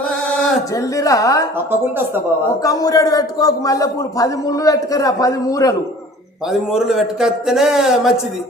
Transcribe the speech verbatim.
జల్దిరా తప్పకుండా వస్తా బావా. ఒక్క మూరేడు పెట్టుకోక మల్లెపూలు పది ముళ్ళు పెట్టుకరా. పది మూరలు పది మూరలు పెట్టుకొస్తేనే మంచిది.